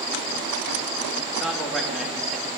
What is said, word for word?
God will recognize you.